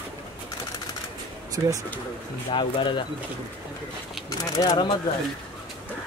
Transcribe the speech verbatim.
सुरेश जा उभा राहा जा ए आरामात जा